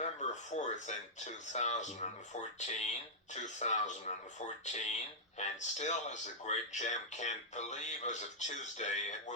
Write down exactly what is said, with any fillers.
November fourth in two thousand fourteen, two thousand fourteen, and still as the great jam can't believe as of Tuesday it will